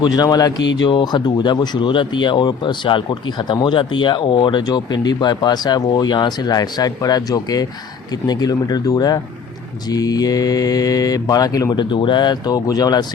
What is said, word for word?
गुजरांवाला की जो हदूद है वो शुरू हो जाती है और सियालकोट की ख़त्म हो जाती है और जो पिंडी बाईपास है वो यहाँ से राइट साइड पर है, जो कि कितने किलोमीटर दूर है जी, ये बारह किलोमीटर दूर है। तो गुजरांवाला